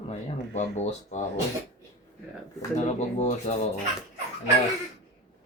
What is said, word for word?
Maya, magbabawas pa ako. Pag nakapagbawas ako, alas.